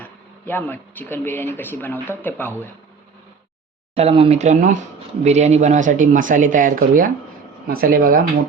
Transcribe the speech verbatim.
या मग चिकन बिर्याणी कशी बनवतात ते पाहूया. चला मग मित्रांनो, बिर्याणी बनवायसाठी मसाले तयार करूया. मसाले बघा, मोठ